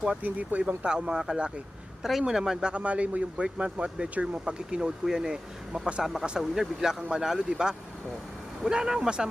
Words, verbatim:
At hindi po ibang tao mga kalaki. Try mo naman, baka malay mo yung birth month mo at adventure mo, pag ikinode ko yan eh, mapasama ka sa winner, bigla kang manalo, di ba? Oh. Wala na akong masama